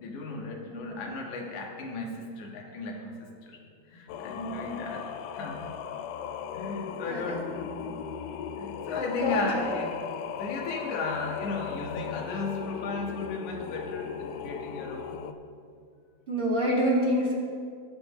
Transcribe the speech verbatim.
They do know, right? No, I'm not like acting my sister, acting like my sister. I'm doing that. so I don't. So I think. Uh, do you think uh, you know using others' profiles would be much better than creating your own? No, I don't think so.